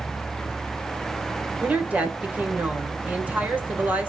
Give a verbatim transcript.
When their death became known, the entire civilized